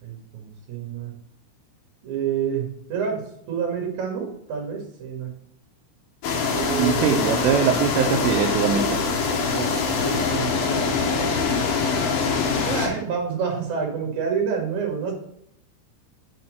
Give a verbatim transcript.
Ayrton Senna. Eh, ¿Era sudamericano? Tal vez, Senna. Sí, la de la pista esa sí es sudamericana. Vamos, vamos a como que adivinar de nuevo, ¿no?